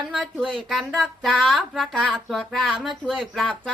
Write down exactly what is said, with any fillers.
มาช่วยกันรักษาประกาศตรวจรามาช่วยปราบ